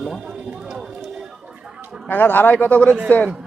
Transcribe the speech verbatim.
কাকা ধারায় কত করে দিচ্ছেন?